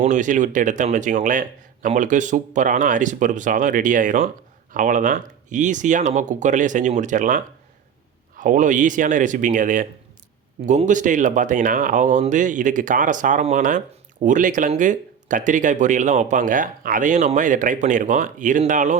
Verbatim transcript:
மூணு விசில் விட்டு எடுத்தோம்னு வச்சுக்கோங்களேன், நம்மளுக்கு சூப்பரான அரிசி பருப்பு சாதம் ரெடி ஆயிரும். அவ்வளோதான், ஈஸியாக நம்ம குக்கர்லேயே செஞ்சு முடிச்சிடலாம். அவ்வளோ ஈஸியான ரெசிபிங்க அது. கொங்கு ஸ்டைலில் பார்த்தீங்கன்னா அவங்க வந்து இதுக்கு கார சாரமான உருளைக்கிழங்கு கத்திரிக்காய் பொரியல் தான் வைப்பாங்க. அதையும் நம்ம இதை ட்ரை பண்ணியிருக்கோம். இருந்தாலும்